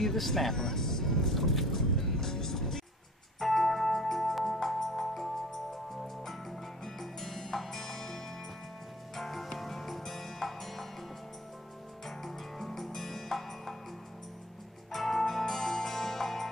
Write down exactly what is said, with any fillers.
The snapper.